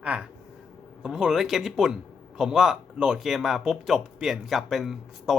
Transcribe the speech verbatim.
อ่ะสมมติผมเล่นเกมญี่ปุ่นผมก็โหลดเกมมาปุ๊บจบเปลี่ยนกลับเป็นสโต